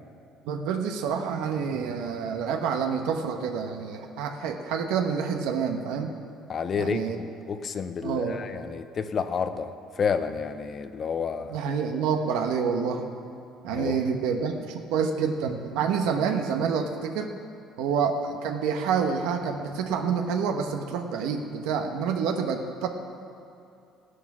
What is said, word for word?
فالفيردي الصراحة يعني آه، لعيب عالمي طفرة كده يعني ح- حاجة كده من ريحة زمان فاهم. عليه رجل، يعني اقسم بالله اه يعني تفلق عارضة فعلا، يعني اللي هو. دي حقيقة الله أكبر عليه والله. يعني هو بيعمل شوط كويس جدا مع إن زمان زمان لو تفتكر هو كان بيحاول ها كانت بتطلع منه حلوة بس بتروح بعيد بتاع إنما دلوقتي بقت